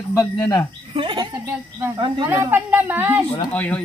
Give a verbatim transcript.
Bag niya na. Nasa belt bag. Wala pang laman. Wala, oy, oy.